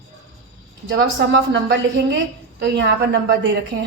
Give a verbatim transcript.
जब आप सम of number लिखेंगे तो यहाँ पर नंबर दे रखे हैं